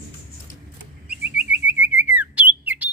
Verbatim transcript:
(no speech)